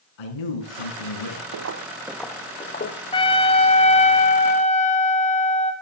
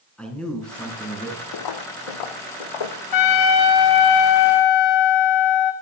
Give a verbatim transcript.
I knew something different.